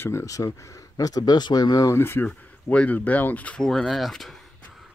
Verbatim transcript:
it. So that's the best way of knowing if your weight is balanced fore and aft.